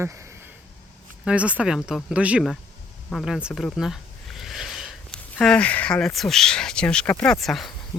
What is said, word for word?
No i zostawiam to do zimy. Mam ręce brudne. Ech, ale cóż, ciężka praca.